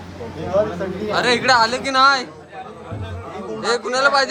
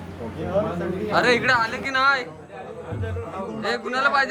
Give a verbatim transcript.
अरे इकडे आले की नाही हे कुणाला पाहिजे